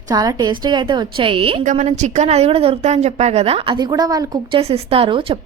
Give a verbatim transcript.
చాలా టేస్టీగా అయితే వచ్చాయి. ఇంకా మనం చికెన్ అది కూడా దొరుకుతాయని చెప్పా కదా, అది కూడా వాళ్ళు కుక్ చేసి ఇస్తారు.